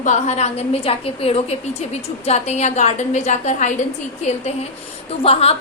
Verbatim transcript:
बाहर आंगन में जाके पेड़ों के पीछे भी छुप जाते हैं या गार्डन में जाकर हाइड एंड सीक खेलते हैं, तो वहां